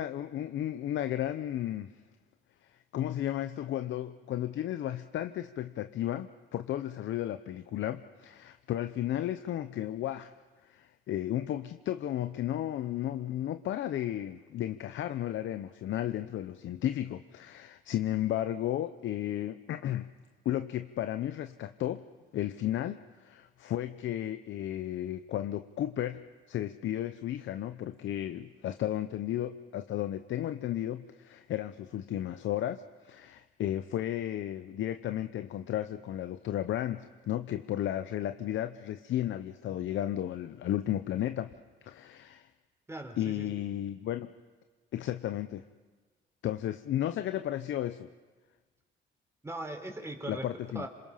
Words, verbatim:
un, una gran, ¿cómo se llama esto? Cuando, cuando tienes bastante expectativa por todo el desarrollo de la película, pero al final es como que, guau, eh, un poquito como que no, no, no para de, de encajar, ¿no?, el área emocional dentro de lo científico. Sin embargo, eh, lo que para mí rescató el final fue que eh, cuando Cooper se despidió de su hija, ¿no? Porque hasta donde, entendido, hasta donde tengo entendido eran sus últimas horas, eh, fue directamente a encontrarse con la doctora Brandt, ¿no?, que por la relatividad recién había estado llegando al, al último planeta. Claro. Y sí, sí. Bueno, exactamente. Entonces, no sé qué te pareció eso. No, es, es correcto. La parte final.